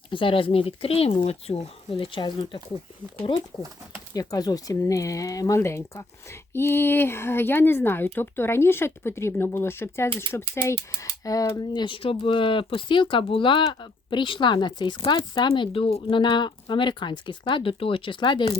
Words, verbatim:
Зараз ми відкриємо оцю величезну таку коробку, яка зовсім не маленька. І я не знаю, тобто раніше потрібно було, щоб, ця, щоб, цей, щоб посилка була, прийшла на цей склад, саме до, на американський склад, до того числа, де